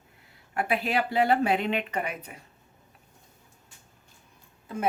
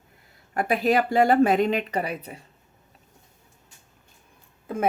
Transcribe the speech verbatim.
आता हे आपल्याला मॅरिनेट करायचं आहे. तर